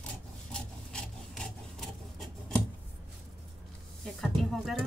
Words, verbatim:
ये खत्म हो गया।